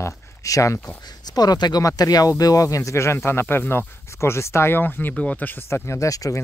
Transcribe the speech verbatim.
sianko. Sporo tego materiału było, więc zwierzęta na pewno skorzystają. Nie było też ostatnio deszczu, więc